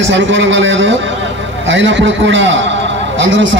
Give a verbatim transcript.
అనుకూలంగా లేదు. అయినప్పుడు కూడా అందరూ